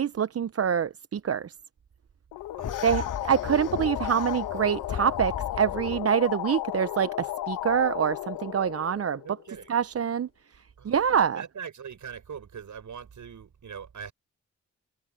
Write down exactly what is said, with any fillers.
He's looking for speakers. They, I couldn't believe how many great topics every night of the week. There's like a speaker or something going on or a book okay. discussion. Yeah. That's actually kind of cool because I want to, you know, I